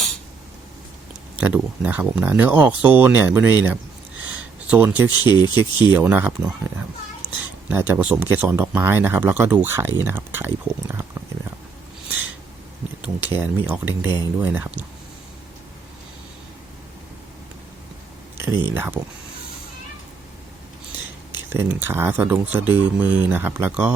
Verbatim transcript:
ก็ดูนะครับผมนะเนื้อออกโซนเนี่ยบริเวณเนี่ยโซนเขียวเขียวเขียวนะครับเนาะน่าจะผสมเกสรดอกไม้นะครับแล้วก็ดูไข่นะครับไข่ผงนะครับเห็นไหมครับตรงแขนมีออกแดงๆด้วยนะครับนี่นะครับผมเส้นขาสะดงสะดือมือนะครับแล้วก็